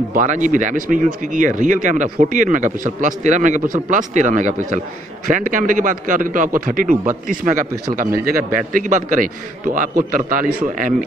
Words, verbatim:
बारह G B RAM इसमें use की गई है। रियल कैमरा अड़तालीस मेगापिक्सल प्लस तेरह मेगापिक्सल प्लस तेरह मेगापिक्सल। फ्रंट कैमरे की बात करें तो आपको बत्तीस बत्तीस मेगापिक्सल का मिल जाएगा। बैटरी की बात करें तो आपको तरतालीस सौ एम